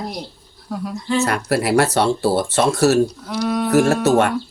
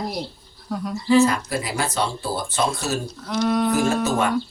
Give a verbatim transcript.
นี่สามเพิ่นให้มาสองตัวสองคืนคืนละตัว